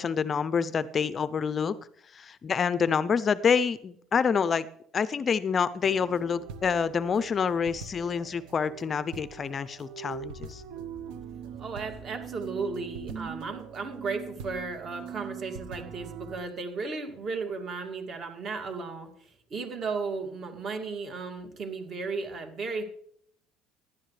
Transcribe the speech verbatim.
on the numbers that they overlook and the numbers that they, I don't know, like I think they not they overlook uh, the emotional resilience required to navigate financial challenges. Oh, ab- absolutely. Um, I'm I'm grateful for uh, conversations like this because they really, really remind me that I'm not alone. Even though m- money um, can be very, uh, very